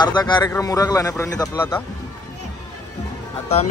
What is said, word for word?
अर्धा कार्यक्रम उरकला नाही प्रणित आपला. आता आता